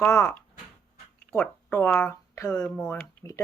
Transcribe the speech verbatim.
ก็กดตัวเทอร์โมมิเตอร์